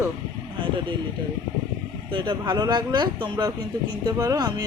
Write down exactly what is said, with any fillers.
তো হ্যাঁ এটা দেড় লিটারের। তো এটা ভালো লাগলে তোমরাও কিন্তু কিনতে পারো। আমি